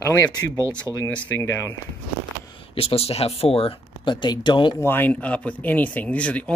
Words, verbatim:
I only have two bolts holding this thing down. You're supposed to have four, but they don't line up with anything. These are the only